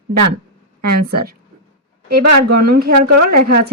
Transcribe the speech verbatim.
ডান, answer. এবার গ নং খেয়াল করো, লেখা আছে